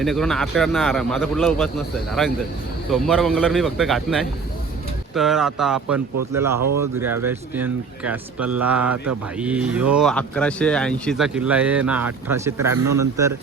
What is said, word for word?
जेणेकरून आपल्याला आराम, माझा कुठला उपास नसतं घरांचं. सोमवार मंगळवार मी फक्त खात नाही. तर आता आपण पोचलेलो आहोत ग्रॅव्हस्टियन कॅस्टलला. तर भाई हो अकराशे ऐंशीचा किल्ला आहे ना, अठराशे त्र्याण्णव नंतर